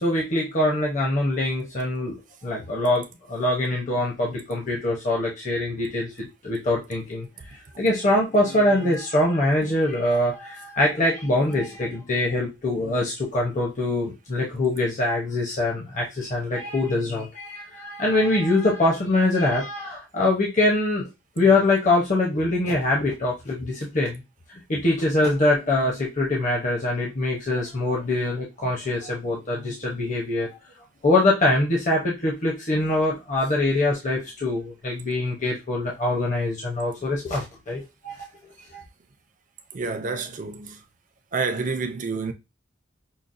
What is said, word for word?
So we click on like unknown links and like a log a login into on public computers or like sharing details with, without thinking. Like a strong password and a strong manager uh, act like boundaries. Like they help to us to control to like who gets access and access and like who does not. And when we use the password manager app, uh, we can we are like also like building a habit of like discipline. It teaches us that uh, security matters, and it makes us more de- like, conscious about the digital behavior. Over the time this habit reflects in our other areas lives too, like being careful, organized, and also responsible, right? Yeah, that's true. I agree with you.